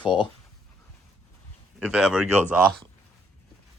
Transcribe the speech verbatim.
full if it ever goes off.